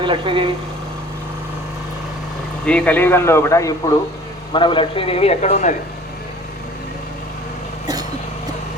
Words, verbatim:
లక్ష్మీదేవి ఈ కలియుగంలో కూడా ఇప్పుడు మనకు లక్ష్మీదేవి ఎక్కడున్నది?